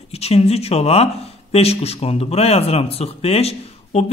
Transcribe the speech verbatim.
İkinci kola beş quş qondu. Buraya yazıram çıx beş.